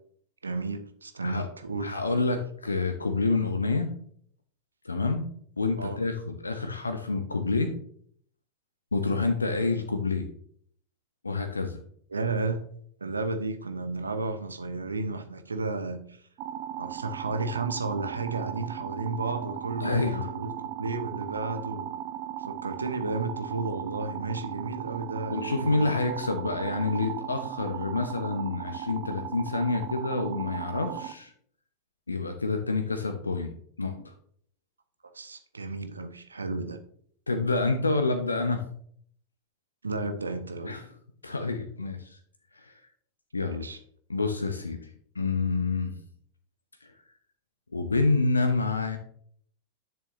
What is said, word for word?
جميل، ه مستنيك قُل. هاقول لك كوبليه من أغنية تمام، وأنت آه. تاخد آخر حرف من الكوبليه وتروح أنت قايل كوبليه وهكذا. ياه! اللعبة دي كنا بنلعبها واحنا صغيرين، واحنا كده مثلًا حوالي خمسة والّا حاجة قاعدين حوالين بعض، وكل واحد أيوه. يقول كوبليه واللي بعده. فكّرتني بأيام الطفولة والله. ماشي، جميل أوي ده. ونشوف مين اللي هيكسب بقى، يعني اللي يتأخر مثلًا عشرين، تلاتين ثانية كده وما يعرفش، يبقى كده التاني كسب point نقطة. خلاص، جميل أوي، حلو ده. تبدأ أنت والّا أبدأ أنا؟ لأ، ابدأ أنت يالّا. طيب ماشي. يالّا. ماشي. بُص يا سيدي، إمم، وبيننا معاد